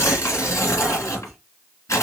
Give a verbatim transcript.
(no speech)